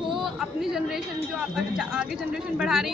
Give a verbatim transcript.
वो अपनी जनरेशन जो आप आगे जनरेशन बढ़ा रही